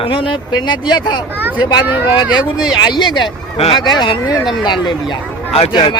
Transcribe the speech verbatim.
उन्होंने प्रेरणा दिया था, उसके बाद में बाबा जय गुरुदेव आइए गए, वहाँ गए, हमने नामदान ले लिया। अच्छा।